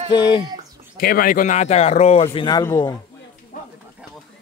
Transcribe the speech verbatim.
Qué mariconada te agarró al final, bo.